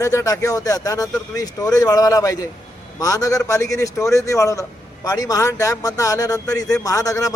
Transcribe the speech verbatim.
टाक्या होत्या, त्यानंतर तुम्ही स्टोरेज वाढवायला पाहिजे. महानगरपालिकेने स्टोरेज नाही वाढवलं. पाणी महान डॅममधनं आल्यानंतर इथे महानगरा